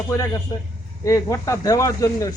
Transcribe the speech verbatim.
পড়ে গেছে এই ঘরটা দেওয়ার জন্য